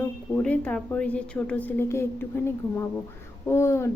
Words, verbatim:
করে তারপর এই যে ছোটো ছেলেকে একটুখানি ঘুমাবো। ও